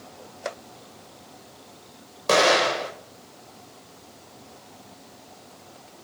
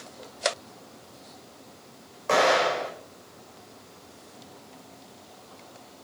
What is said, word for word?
(no speech)